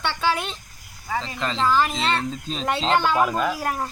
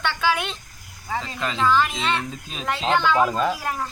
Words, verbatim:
தக்காளி ரெண்டுத்தையும் லைட்டா பாருங்க.